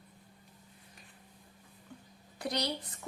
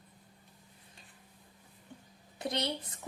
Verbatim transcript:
three